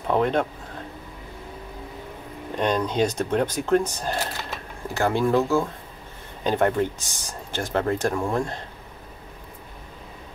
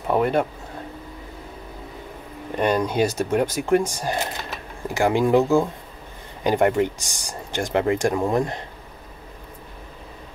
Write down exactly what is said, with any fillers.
Power it up, and here's the boot up sequence, the Garmin logo, and it vibrates. It just vibrated a moment.